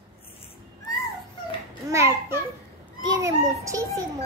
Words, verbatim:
Marte tiene muchísimo